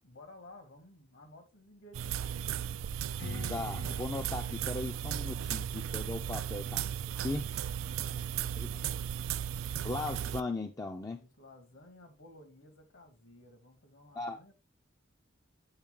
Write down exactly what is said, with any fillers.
Bora lá, vamos. Anota esses ingredientes. Tá, vou anotar aqui, peraí só um minutinho de pegar o papel, tá? Aqui. Lasanha então, né? Isso, lasanha bolonhesa caseira. Vamos fazer uma. Ah, lasanha